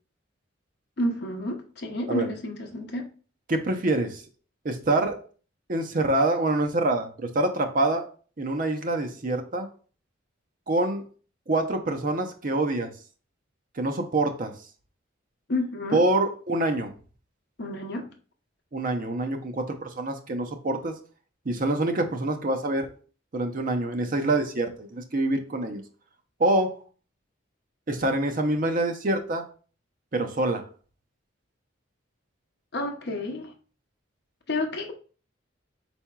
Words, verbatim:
Ujú, sí, A me ver, parece interesante. ¿qué prefieres? ¿Estar encerrada, bueno, no encerrada, pero estar atrapada en una isla desierta con cuatro personas que odias, que no soportas, Ujú, por un año? un año. Un año, un año con cuatro personas que no soportas y son las únicas personas que vas a ver durante un año en esa isla desierta y tienes que vivir con ellos. O estar en esa misma isla desierta, pero sola. Ok. Creo que